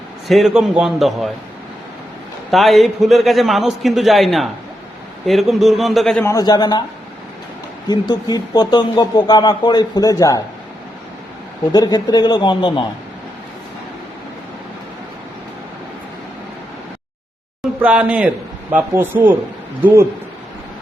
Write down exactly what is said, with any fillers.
সেরকম গন্ধ হয়। তাই এই ফুলের কাছে মানুষ কিন্তু যায় না, এরকম দুর্গন্ধের কাছে মানুষ যাবে না, কিন্তু কীট পতঙ্গ পোকামাকড় এই ফুলে যায়, ওদের ক্ষেত্রে এগুলো গন্ধ নয়। প্রাণীর বা পশুর দুধ